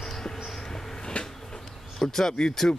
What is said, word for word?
What's up, YouTube?